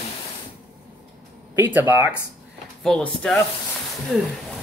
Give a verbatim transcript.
pizza box full of stuff.